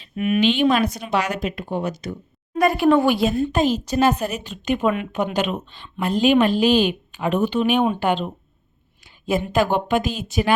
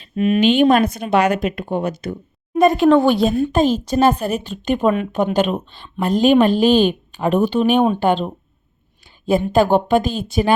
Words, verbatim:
నీ మనసును బాధ పెట్టుకోవద్దు. అందరికి నువ్వు ఎంత ఇచ్చినా సరే తృప్తి పొందరు, మళ్ళీ మళ్ళీ అడుగుతూనే ఉంటారు. ఎంత గొప్పది ఇచ్చినా